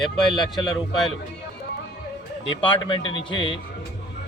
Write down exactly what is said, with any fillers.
డెబ్బై లక్షల రూపాయలు డిపార్ట్మెంట్ నుంచి